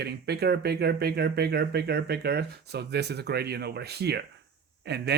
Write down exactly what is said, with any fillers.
getting bigger, bigger, bigger, bigger, bigger, bigger. So this is a gradient over here. And then